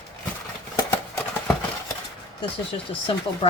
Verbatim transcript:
This is just a simple brush.